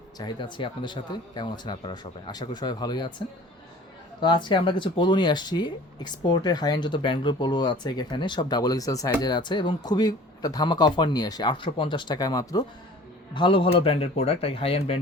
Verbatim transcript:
জাহিদ আছি আপনাদের সাথে। কেমন আছেন আপনারা সবাই? আশা করি সবাই ভালোই আছেন। তো আজকে আমরা কিছু পোলো নিয়ে আসছি। এক্সপোর্টের হাই এন্ড যত ব্র্যান্ডগুলো পোলো আছে এখানে সব ডাবল এক্সেল সাইজের আছে এবং খুবই একটা ধামাকা অফার নিয়ে আসি। আটশো পঞ্চাশ টাকায় মাত্র ভালো ভালো ব্র্যান্ডের প্রোডাক্ট, হাই এন্ড ব্র্যান্ড